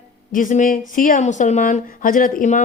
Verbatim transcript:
जिसमें शिया मुसलमान हजरत इमाम